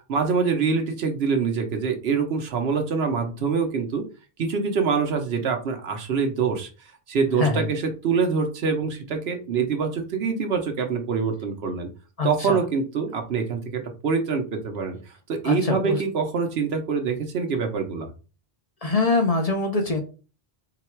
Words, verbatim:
মাঝে, মাঝে reality check দিলেন নিজেকে যে এরকম সমালোচনার মাধ্যমেও কিন্তু কিছু, কিছু মানুষ আছে যেটা আপনার আসলেই দোষ। সেই হ্যাঁ, হ্যাঁ। দোষটাকে সে তুলে ধরছে এবং সেটাকে নেতিবাচক থেকে ইতিবাচকে আপনি পরিবর্তন করলেন। আচ্ছা, তখনও কিন্তু আপনি এখান থেকে একটা পরিত্রাণ পেতে পারেন। তো আচ্ছা এইভাবে বুঝ কি কখনো চিন্তা করে দেখেছেন কি ব্যাপারগুলা? হ্যাঁ, মাঝে মধ্যে চিন